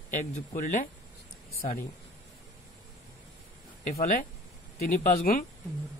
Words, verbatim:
এক যোগ করিলে চাৰি এফালে তিনি পাঁচ গুণ